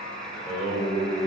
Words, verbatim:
Hello